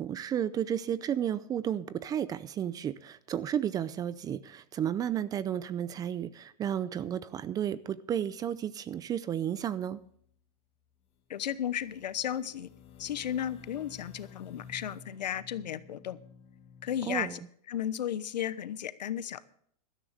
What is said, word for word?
同事对这些正面互动不太感兴趣，总是比较消极。怎么慢慢带动他们参与，让整个团队不被消极情绪所影响呢？有些同事比较消极，其实呢，不用强求他们马上参加正面活动，可以呀、先哦，让他们做一些很简单的小